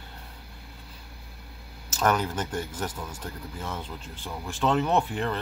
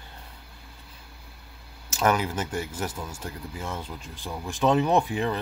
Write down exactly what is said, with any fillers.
I don't even think they exist on this ticket, to be honest with you. So we're starting off here